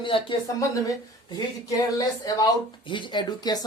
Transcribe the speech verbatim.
के संबंध में he is careless about his education